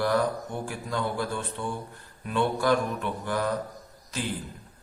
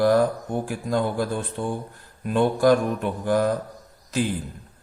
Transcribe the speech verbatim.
वो कितना होगा दोस्तों, नौ का रूट होगा तीन।